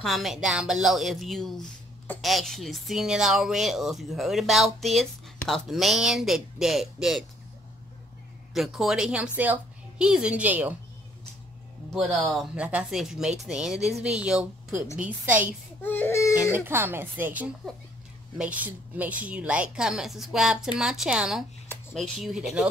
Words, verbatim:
Comment down below if you've actually seen it already or if you heard about this. Because the man that, that, that recorded himself, he's in jail. But, uh, like I said, if you made it to the end of this video, put be safe in the comment section. Make sure, make sure you like, comment, subscribe to my channel. Make sure you hit the notification.